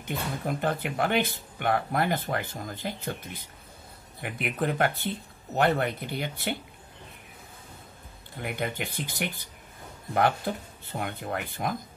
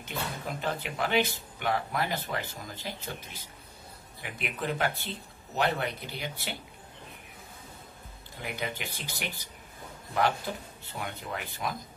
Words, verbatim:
त्यो समीकरण चाहिँ बराबर x माइनस y सम्म चाहिँ चौत्रिस र बेगको रूपमा सी y y के रेट चाहिँ त्यसलाई चाहिँ सिक्स एक्स बहत्तर समान चाहिँ y समान